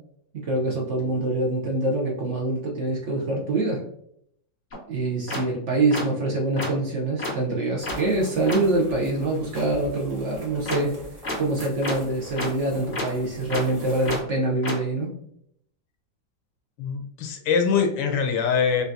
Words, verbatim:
Y creo que eso todo el mundo debería entenderlo, que como adulto tienes que buscar tu vida. Y si el país no ofrece buenas condiciones, tendrías que salir del país, ¿no? Buscar otro lugar. No sé cómo sea el tema de seguridad en tu país, si realmente vale la pena vivir ahí, ¿no? Pues es muy, en realidad, eh,